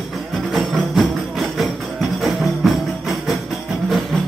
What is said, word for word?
(no speech)